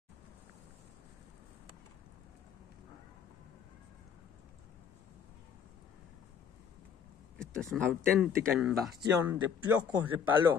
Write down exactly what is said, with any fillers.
Esta es una auténtica invasión de piojos de paloma.